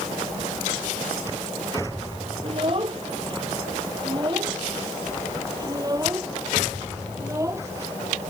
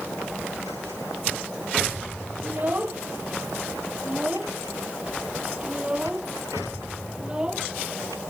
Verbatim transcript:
No. No. No. No.